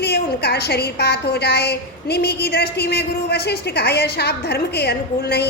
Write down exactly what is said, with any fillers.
इसलिए उनका शरीर पात हो जाए। निमि की दृष्टि में गुरु वशिष्ठ का यह शाप धर्म के अनुकूल नहीं